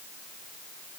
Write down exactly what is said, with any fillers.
(no speech)